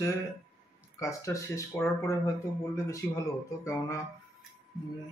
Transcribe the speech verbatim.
কাজটা শেষ করার পরে হয়তো বললে বেশি ভালো হতো, কেননা